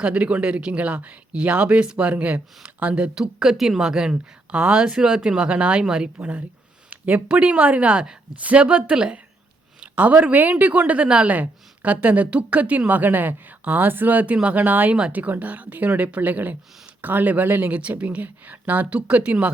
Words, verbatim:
கதறிக்கொண்டே இருக்கீங்களா? யாபேஸ் பாருங்க, அந்த துக்கத்தின் மகன் ஆசீர்வாதத்தின் மகனாய் மாறி போனார். எப்படி மாறினார்? ஜெபத்தில் அவர் வேண்டிக் கொண்டதுனால கர்த்தர் அந்த துக்கத்தின் மகனை ஆசீர்வாதத்தின் மகனாய் மாற்றி கொண்டாராம். தேவனுடைய பிள்ளைகளே, காலை வேளை நீங்கள் ஜெபிங்க. நான் துக்கத்தின் மகன்